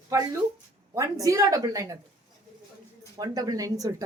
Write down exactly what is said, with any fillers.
பல்லு one zero double nine அது one double nine சொல்லிட்டு